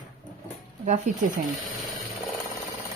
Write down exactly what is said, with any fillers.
Rough ఇచ్చేసేయండి.